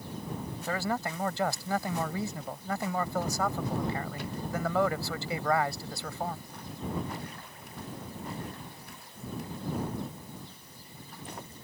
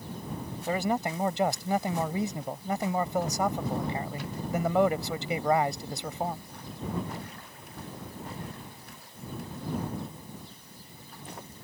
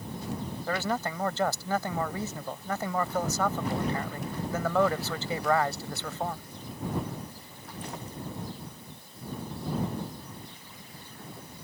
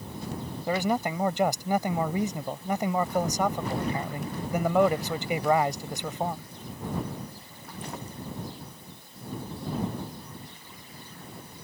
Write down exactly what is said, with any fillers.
There is nothing more just, nothing more reasonable, nothing more philosophical, apparently, than the motives which gave rise to this reform.